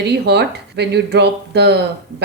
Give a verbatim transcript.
Very hot when you drop the